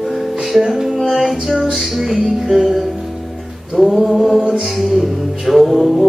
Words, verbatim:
生来就是一个多情种。